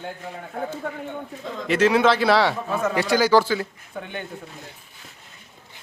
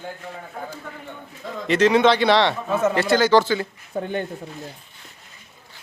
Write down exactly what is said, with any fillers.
ಇದು ನಿಂದು ಹಾಕಿನಾ ಎಷ್ಟು ಇಲ್ಲ ತೋರಿಸಲಿ ಸರ್? ಇಲ್ಲೇ ಐತೆ ಸರ್. ಇಲ್ಲೇ